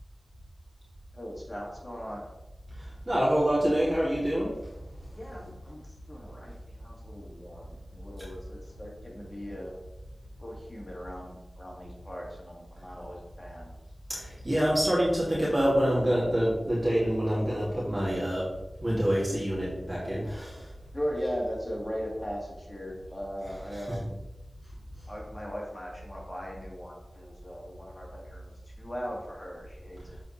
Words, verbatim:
Hello, Scott. What's going on? Not a whole lot today. How are you doing? Yeah, I'm, I'm just doing all right. The house a little warm. A little. It's, it's starting getting to be uh, a little humid around around these parts, and I'm, I'm not always a fan. Yeah, I'm starting to think about when I'm gonna the the date and when I'm gonna put my uh, window A C unit back in. Sure. Yeah, that's a rite of passage here. Uh, I, um, I, my wife and I actually want to buy a new one because uh, the one in our bedroom is too loud for her. She hates it.